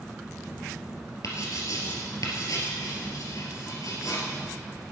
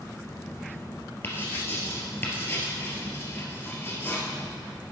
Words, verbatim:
(no speech)